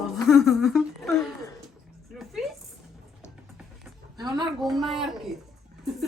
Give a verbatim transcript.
rupees আমার ঘুম নাই আর কি